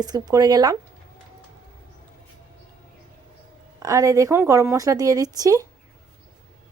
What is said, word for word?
Skip করে গেলাম। আর এই দেখুন গরম মশলা দিয়ে দিচ্ছি।